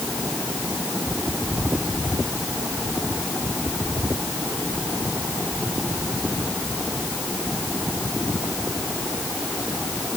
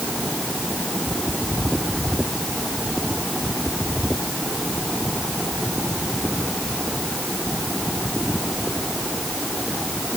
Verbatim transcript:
(no speech)